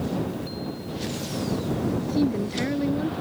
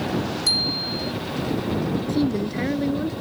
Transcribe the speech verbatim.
Is he entirely one?